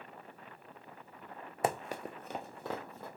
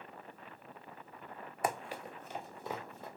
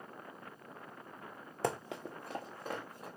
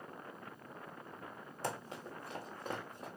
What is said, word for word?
(no speech)